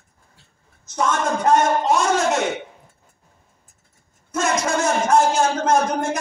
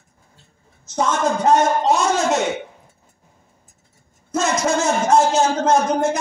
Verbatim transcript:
सात अध्याय और लगे, फिर अठारहवें अध्याय के अंत में अर्जुन ने